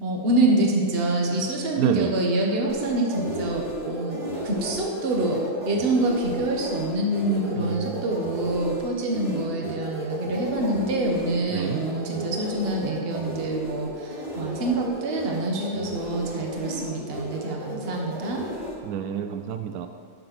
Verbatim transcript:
어 오늘 근데 진짜 이 소셜 미디어가 네네. 이야기 확산이 진짜 어 급속도로 예전과 비교할 수 없는 그런 속도로 퍼지는 거에 대한 이야기를 해 봤는데 네. 오늘 어 진짜 소중한 의견들 뭐 어 생각들 나눠 주셔서 잘 들었습니다. 오늘 대화 감사합니다. 네 감사합니다.